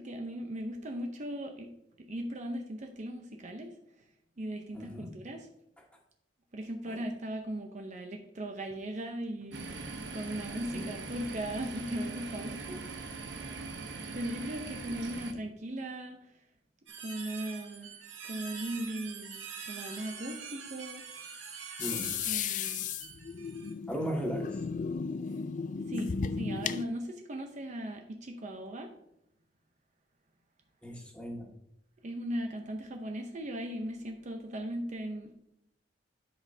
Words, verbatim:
Que a mí me gusta mucho ir probando distintos estilos musicales y de distintas uh-huh. culturas. Por ejemplo, ahora estaba como con la electro gallega y con una música turca que me gusta mucho. Pero yo creo que como una tranquila, como una, como un indie, como más acústico. Mm. Um, Algo más relax. Sí, sí, ahora no, no sé si conoces a Ichiko Aoba. Me suena. Es una cantante japonesa, yo ahí me siento totalmente en,